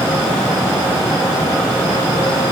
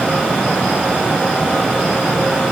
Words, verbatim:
(no speech)